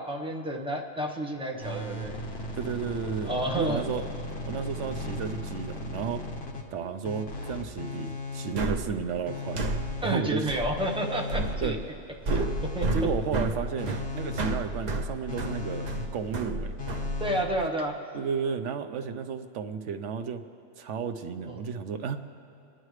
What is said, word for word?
旁边的那那附近那一条，对不对？对对对对对。哦。我那时候我那时候是要骑这是基隆，然后导航说这样骑比骑那个市民大道快。我觉得没有。对。结果我后来发现，那个骑到一半，上面都是那个公路哎。对啊对啊对啊。对对对，然后而且那时候是冬天，然后就超级冷，我就想说啊。